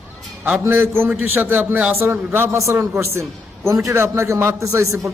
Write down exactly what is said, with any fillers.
আপনি কমিটির সাথে আপনি আচরণ রাফ আচরণ করছেন, কমিটিরা আপনাকে মারতে চাইছে।